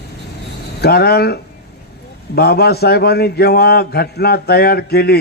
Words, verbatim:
कारण बाबासाहेबांनी जेव्हा घटना तयार केली